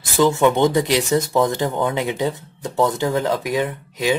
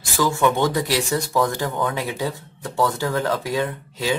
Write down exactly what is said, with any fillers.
So for both the cases, positive or negative, the positive will appear here